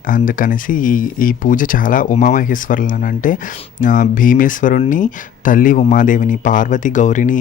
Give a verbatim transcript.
అందుకనేసి ఈ ఈ పూజ చాలా ఉమామహేశ్వరులను అంటే భీమేశ్వరుణ్ణి, తల్లి ఉమాదేవిని, పార్వతి గౌరిని